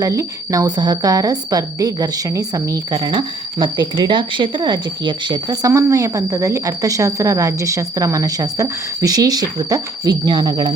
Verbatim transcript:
ಅಲ್ಲಿ ನಾವು ಸಹಕಾರ, ಸ್ಪರ್ಧೆ, ಘರ್ಷಣೆ, ಸಮೀಕರಣ ಮತ್ತು ಕ್ರೀಡಾ ಕ್ಷೇತ್ರ, ರಾಜಕೀಯ ಕ್ಷೇತ್ರ, ಸಮನ್ವಯ ಪಂಥದಲ್ಲಿ ಅರ್ಥಶಾಸ್ತ್ರ, ರಾಜ್ಯಶಾಸ್ತ್ರ, ಮನಃಶಾಸ್ತ್ರ, ವಿಶೇಷೀಕೃತ ವಿಜ್ಞಾನಗಳನ್ನು